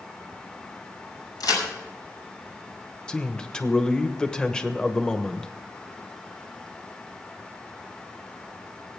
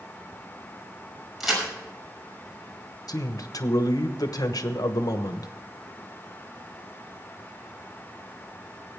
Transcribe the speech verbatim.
seemed to relieve the tension of the moment.